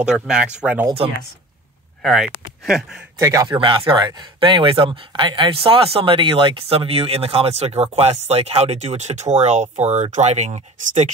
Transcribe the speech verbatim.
They're Max Reynolds. Um, yes. All right. Take off your mask. All right. But anyways, um, I, I saw somebody, like some of you in the comments, like requests, like how to do a tutorial for driving stick